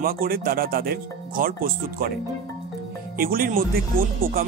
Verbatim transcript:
জমা করে তারা তাদের ঘর প্রস্তুত করে। এগুলির মধ্যে কোন পোকা